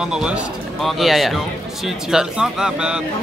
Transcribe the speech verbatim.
On the list, on the yeah, yeah. scale, C tier, it's not that bad.